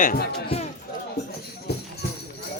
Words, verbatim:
हैं।